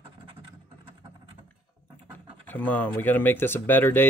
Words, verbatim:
Come on, we got to make this a better day